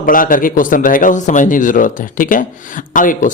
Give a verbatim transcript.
बड़ा करके क्वेश्चन रहेगा, उसे समझने की जरूरत है। ठीक है, आगे क्वेश्चन